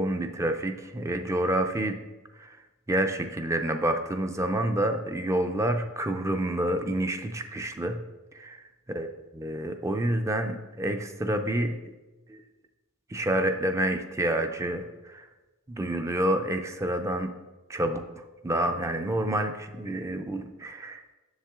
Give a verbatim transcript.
bir trafik ve coğrafi yer şekillerine baktığımız zaman da yollar kıvrımlı, inişli çıkışlı. O yüzden ekstra bir işaretleme ihtiyacı duyuluyor. Ekstradan çabuk, daha yani normal